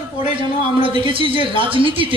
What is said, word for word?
পরে যেন আমরা দেখেছি যে রাজনীতিতে